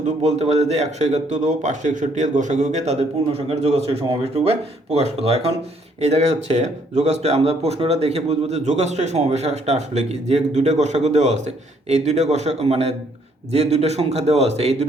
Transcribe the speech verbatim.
শুধু বলতে পারে যে একশো একাত্তর ও পাঁচশো একষট্টি এর গসাগুকে তাদের পূর্ণ সংখ্যার যোগাশ্রয় সমাবেশরূপে প্রকাশ করো। এখন এই জায়গায় হচ্ছে যোগাশ্রয়, আমরা প্রশ্নটা দেখে বুঝবো যে যোগাশ্রয় সমাবেশটা আসলে কি। যে দুইটা গসাগু দেওয়া আছে, এই দুইটা গসা মানে যে দুইটা সংখ্যা দেওয়া আছে এই